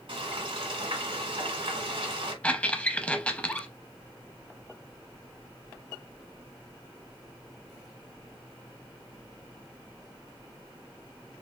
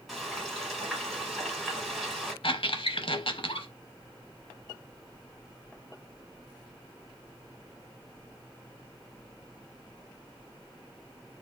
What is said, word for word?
(no speech)